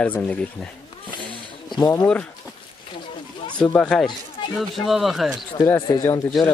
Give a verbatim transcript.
زندگی کنه. مامور صبح بخیر. صبح شما بخیر. چطور هستی جان تجار؟